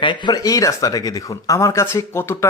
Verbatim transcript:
এবার এই রাস্তাটাকে দেখুন, আমার কাছে কতটা